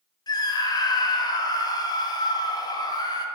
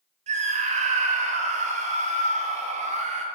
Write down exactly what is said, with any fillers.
(no speech)